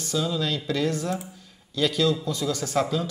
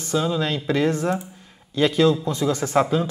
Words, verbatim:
Né, a empresa, e aqui eu consigo acessar tanto